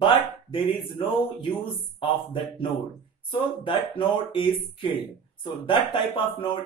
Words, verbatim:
but there is no use of that node. So that node is killed. So that type of node